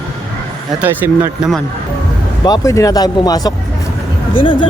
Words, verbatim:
Ito, S M North naman. Baka pwede na tayong pumasok. Doon na, dyan.